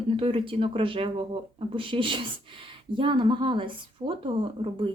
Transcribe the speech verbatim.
не той відтінок рожевого або ще щось. Я намагалась фото робити.